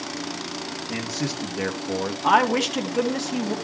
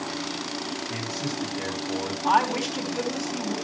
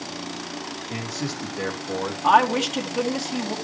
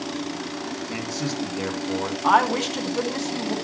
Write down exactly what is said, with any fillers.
He insisted, therefore, I wish to goodness he would.